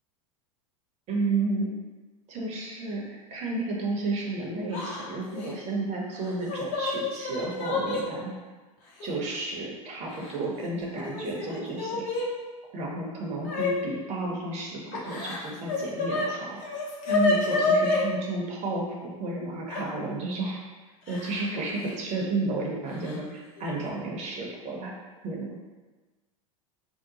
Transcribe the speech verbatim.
嗯，就是看那个东西是什么类型。如果我现在做那种曲奇的话，我一般就是差不多跟着感觉走就行，然后可能会比大部分食谱都就是再减一点糖。但如果就是像这种泡芙或者马卡龙这种，我就是不是很确定的，我一般就会按照那个食谱来。你呢？